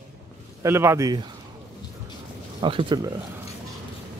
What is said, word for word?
اللي بعديه اخذت